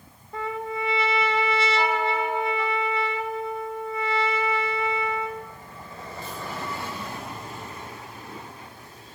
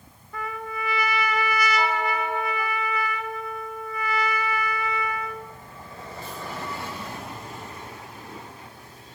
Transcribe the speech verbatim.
(no speech)